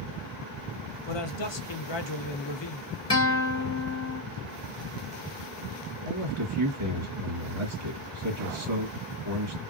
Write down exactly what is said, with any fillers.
But as dusk came gradually in the ravine. I left a few things on the landscape, such as some orange